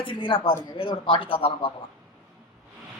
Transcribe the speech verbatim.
வச்சிருந்தீங்கன்னா பாருங்க, வேதோட பாட்டி தாத்தாலாம் பார்க்கலாம்.